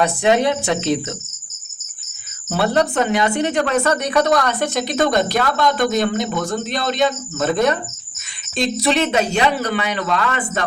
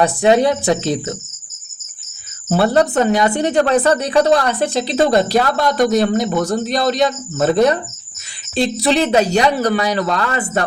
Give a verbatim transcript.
आश्चर्यचकित। मतलब सन्यासी ने जब ऐसा देखा तो वह आश्चर्यचकित होगा, क्या बात हो गई, हमने भोजन दिया और यह मर गया। Actually, the young man was the